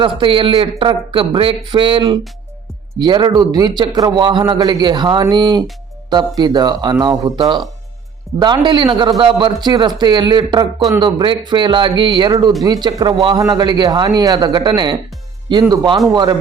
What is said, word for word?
ರಸ್ತೆಯಲ್ಲಿ truck break fail, ಎರಡು ದ್ವಿಚಕ್ರ ವಾಹನಗಳಿಗೆ ಹಾನಿ, ತಪ್ಪಿದ ಅನಾಹುತ. ದಾಂಡೇಲಿ ನಗರದ ಬರ್ಚಿ ರಸ್ತೆಯಲ್ಲಿ ಟ್ರಕ್ ಒಂದು ಬ್ರೇಕ್ ಫೇಲ್ ಆಗಿ ಎರಡು ದ್ವಿಚಕ್ರ ವಾಹನಗಳಿಗೆ ಹಾನಿಯಾದ ಘಟನೆ ಇಂದು ಭಾನುವಾರ